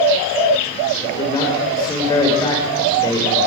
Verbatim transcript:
Sunder track.